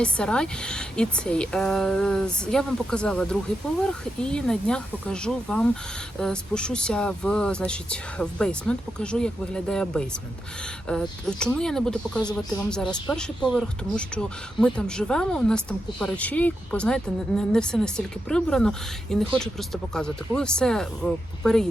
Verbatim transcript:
Сарай і цей. Я вам показала другий поверх і на днях покажу вам, спущуся в, значить, в бейсмент, покажу, як виглядає бейсмент. Чому я не буду показувати вам зараз перший поверх? Тому що ми там живемо, у нас там купа речей, купа, знаєте, не, не все настільки прибрано і не хочу просто показувати. Коли все переїде